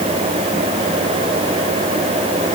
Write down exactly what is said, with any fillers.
(no speech)